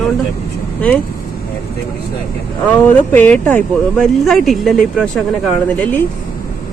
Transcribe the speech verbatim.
ഏഹ് ഓ ഇത് പേട്ടായിപ്പോ വലുതായിട്ടില്ലല്ലോ ഇപ്രാവശ്യം, അങ്ങനെ കാണുന്നില്ല അല്ലേ?